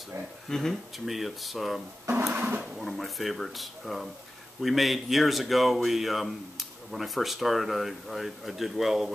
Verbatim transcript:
Mm-hmm. To me, it's um, one of my favorites. Um, we made years ago. We, um, when I first started, I, I, I did well